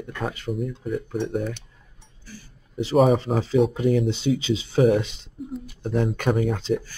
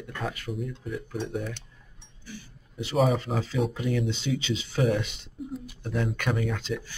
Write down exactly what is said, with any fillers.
attached for me, put it put it there. That's why often I feel putting in the sutures first, mm-hmm. and then coming at it